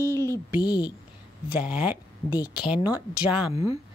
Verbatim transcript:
really big that they cannot jump